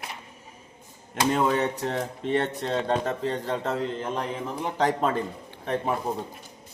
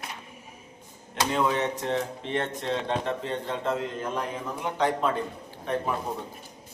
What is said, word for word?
N A O H P H ಡಾಲ್ಟಾ P H ಡಾಲ್ಟಾ V ಎಲ್ಲ ಏನಂದ್ರೆ type ಮಾಡೀನಿ type ಮಾಡ್ಕೋಬೇಕು.